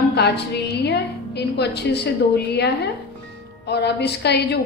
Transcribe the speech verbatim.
काचरी ली है, इनको अच्छे से धो लिया है और अब इसका ये जो